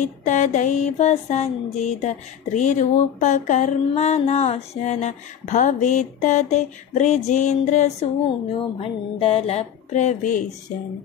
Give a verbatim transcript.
दैवसञ्जित त्रिरूपकर्मनाशन भवेत्तदे वृजेन्द्रसूनुमण्डलप्रवेशन।